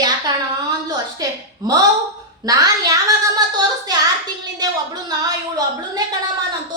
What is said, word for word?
ಯಾಕಣ ಅಂದ್ಲು ಅಷ್ಟೇ. ಮೌ ನಾನು ಯಾವಾಗಮ್ಮ ತೋರಿಸ್ತೆ ಆರು ತಿಂಗಳಿಂದ ಒಬ್ಳು ನಾ ಇವಳು ಒಬ್ಳನ್ನೇ ಕಣಮ್ಮ ನಾನು